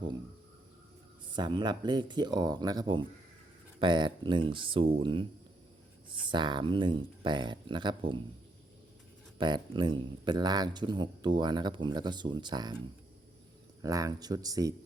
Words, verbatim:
ผมสำหรับเลขที่ออกนะครับผมแปดหนึ่งศูนย์สามหนึ่งแปดนะครับผมแปดหนึ่งเป็นล่างชุดหกตัวนะครับผมแล้วก็ศูนย์สามล่างชุดสี่